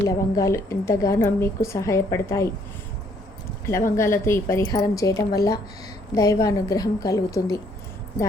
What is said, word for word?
లవంగాలు ఎంతగానో మీకు సహాయపడతాయి. లవంగాలతో ఈ పరిహారం చేయటం వల్ల దైవానుగ్రహం కలుగుతుంది.